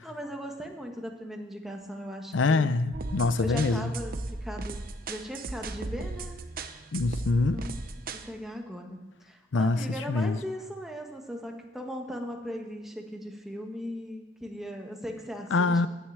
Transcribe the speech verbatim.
Não, mas eu gostei muito da primeira indicação, eu acho que É, nossa, eu bem já mesmo. tava ficado, já tinha ficado de ver, né? Uhum. Então, vou pegar agora. Ah, Nossa, amiga, era assiste mais mesmo. isso mesmo. Você só que tô montando uma playlist aqui de filme e queria. Eu sei que você assiste, Ah,